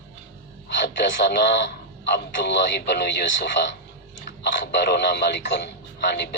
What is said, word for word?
Haddatsana Abdullah bin Yusuf akhbarona Malikun an